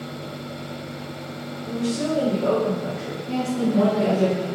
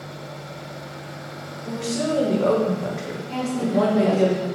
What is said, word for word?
We're still in the open country. Yes, the one day